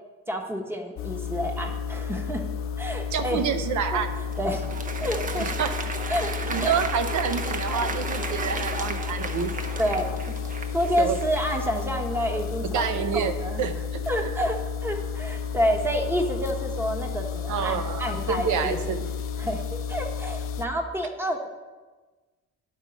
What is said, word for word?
叫复健医师来按，叫复健师来按。对。你说还是很紧的话，就是别人来帮你按的意思。对，复健师按，想象应该一定是概念。对，所以意思就是说那个只能按、哦、按开的意思。对。然后第二